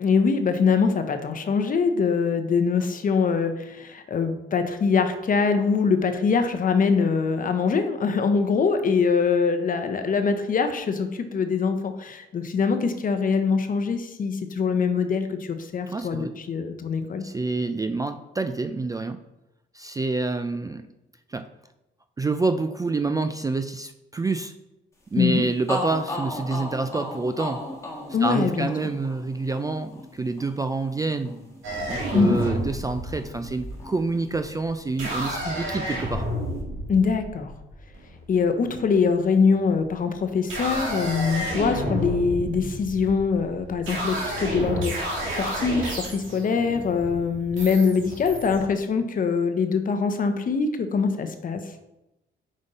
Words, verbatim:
Et oui, bah, finalement, ça a pas tant changé de des notions, heu heu, patriarcales où le patriarche ramène, heu, à manger, en gros et heu, la la la matriarche s'occupe des enfants. Donc finalement, qu'est-ce qui a réellement changé si c'est toujours le même modèle que tu observes, Ouais, toi, c'est vrai. depuis, heu, ton école? C'est les mentalités, mine de rien. C'est, hem, enfin, je vois beaucoup les mamans qui s'investissent plus, Mmh mais mh. le papa se ne se désintéresse pas pour autant. Ça Ouais, arrive bien quand sûr. même, heu, régulièrement que les deux parents viennent et que de s'entraident. Enfin, c'est une communication, c'est une un esprit d'équipe quelque part. D'accord et heu, outre les, heu, réunions, heu, parents-professeurs, hem, toi, sur les décisions, heu, par exemple, plutôt de l'ordre sportif, sorties scolaires, hem, même médical, tu as l'impression que les deux parents s'impliquent? Comment ça se passe?